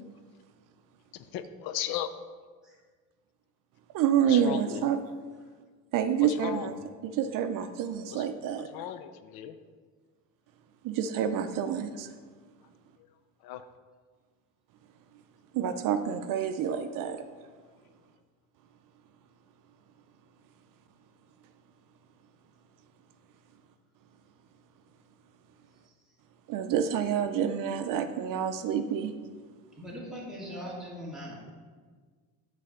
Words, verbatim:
What's up? Oh, What's wrong with you? Hey, you just hurt my you just hurt my feelings like that. What's wrong with you, dude? You just hurt my feelings How? by talking crazy like that. Is this how y'all Geminis act when y'all sleepy? What the fuck is y'all doing now?